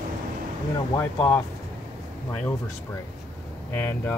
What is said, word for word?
I'm going to wipe off my overspray. And uh,